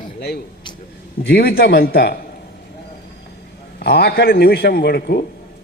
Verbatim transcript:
జీవితం అంతా ఆఖరి నిమిషం వరకు